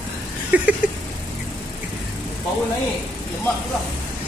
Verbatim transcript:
Bau naik, lemak tu lah.